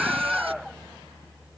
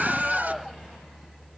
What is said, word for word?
(no speech)